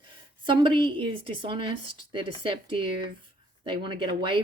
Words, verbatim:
Somebody is dishonest, they're deceptive, they want to get away